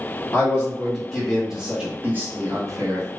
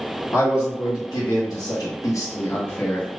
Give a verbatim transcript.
I wasn't going to give in to such a beastly, unfair